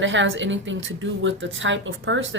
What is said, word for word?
it has anything to do with the type of person